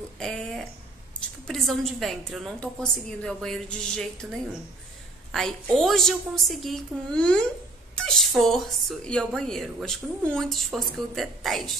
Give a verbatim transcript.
é tipo prisão de ventre, eu não tô conseguindo ir ao banheiro de jeito nenhum. Aí hoje eu consegui com muito esforço ir ao banheiro, acho que com muito esforço, que eu detesto.